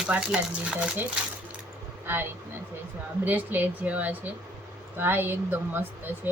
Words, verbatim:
પાટલા જ લીધા છે, આ રીતના છે, બ્રેસલેટ જેવા છે, તો આ એકદમ મસ્ત છે।